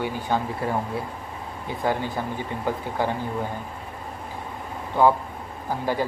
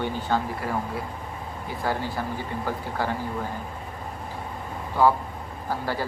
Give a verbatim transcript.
ये निशान दिख रहे होंगे, ये सारे निशान मुझे पिंपल्स के कारण ही हुए हैं। तो आप अंदाज़ा